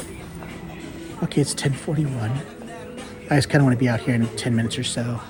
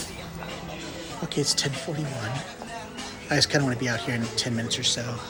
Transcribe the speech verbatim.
Okay, it's ten forty-one. I just kind of want to be out here in ten minutes or so.